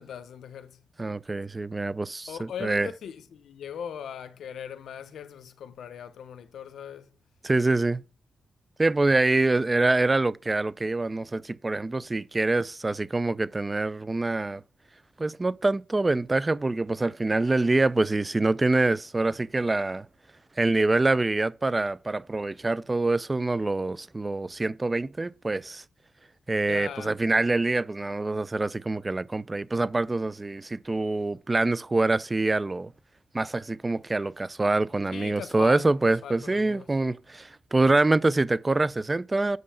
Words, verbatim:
sesenta hertz. Ah, ok, sí, mira, pues... O, obviamente eh, si, si llego a querer más hertz, pues compraría otro monitor, ¿sabes? sí, sí, sí. Sí, pues de ahí era, era lo que a lo que iba, no sé si por ejemplo si quieres así como que tener una, pues no tanto ventaja, porque pues al final del día, pues si, si no tienes ahora sí que la, el nivel de habilidad para, para aprovechar todo eso, no los, los ciento veinte pues, eh, pues al Ya, final del día, pues nada más vas a hacer así como que la compra. Y pues aparte, o sea, si, si tu plan es jugar así a lo, más así como que a lo casual, con sí, amigos, todo eso, casual, pues, casual pues con sí, amigos. con pues realmente si te corre a sesenta,